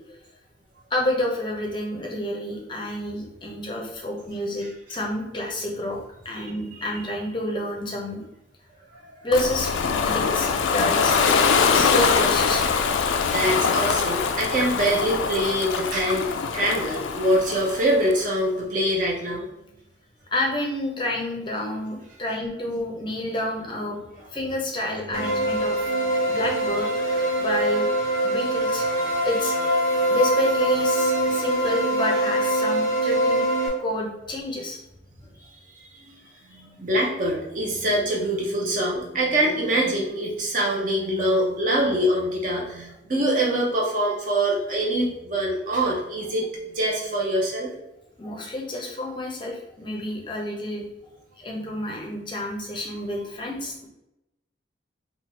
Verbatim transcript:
A bit of everything, really. I enjoy folk music, some classic rock, and I'm trying to learn some blues these days. It's so fresh. That's awesome. I can barely play the tri- triangle. What's your favorite song to play right now? I've been trying down, trying to nail down a fingerstyle arrangement of Blackbird by Beatles. It's desperately s- simple but has some tricky chord changes. Blackbird is such a beautiful song. I can imagine it sounding lo- lovely on guitar. Do you ever perform for anyone or is it just for yourself? Mostly just for myself, maybe a little improvement jam session with friends.